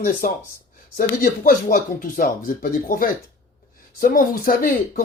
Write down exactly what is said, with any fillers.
naissance. Ça veut dire, pourquoi je vous raconte tout ça? Vous n'êtes pas des prophètes. Seulement, vous savez, quand